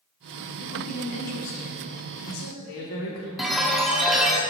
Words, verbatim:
Interesting. Certainly a very good